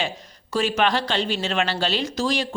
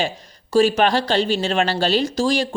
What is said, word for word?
குறிப்பாக கல்வி நிறுவனங்களில் தூய